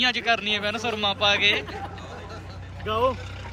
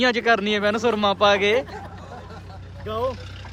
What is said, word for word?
ਅੱਜ ਕਰਨੀ ਹੈ ਮੈਨੂੰ ਸੁਰਮਾ ਪਾ ਕੇ ਗਾਓ